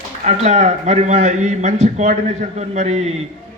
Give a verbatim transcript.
అట్లా మరి మా ఈ మంచి కోఆర్డినేషన్తో మరి